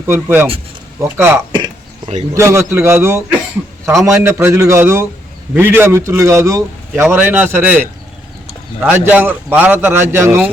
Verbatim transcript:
కోల్పోయాం. ఒక్క ఉద్యోగస్తులు కాదు, సామాన్య ప్రజలు కాదు, మీడియా మిత్రులు కాదు, ఎవరైనా సరే రాజ్యాంగ భారత రాజ్యాంగం